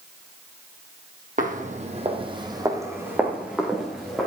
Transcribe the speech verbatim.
(no speech)